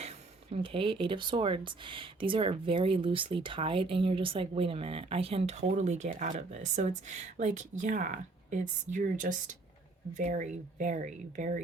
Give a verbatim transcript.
Okay, Eight of Swords. These are very loosely tied, and you're just like, wait a minute, I can totally get out of this. So it's like, yeah, it's, you're just very, very, very